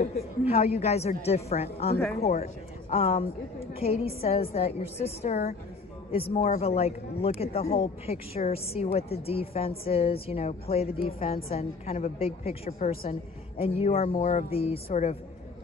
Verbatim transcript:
how you guys are different on okay. the court. Um, Katie says that your sister is more of a like, look at the whole picture, see what the defense is, you know, play the defense and kind of a big picture person. And you are more of the sort of